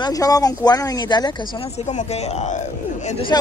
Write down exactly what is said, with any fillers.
Me he chocado con cubanos en Italia que son así como que... Uh, entonces